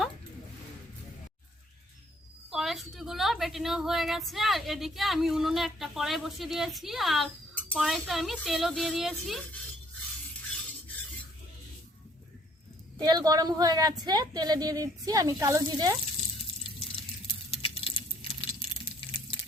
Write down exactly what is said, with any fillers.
কড়াইশুঁটিগুলো বেটে নেওয়া হয়ে গেছে। আর এদিকে আমি উনুনে একটা কড়াই বসিয়ে দিয়েছি, আর কড়াইতে আমি তেলও দিয়ে দিয়েছি। তেল গরম হয়ে গেছে, তেলে দিয়ে দিচ্ছি আমি কালো জিরে,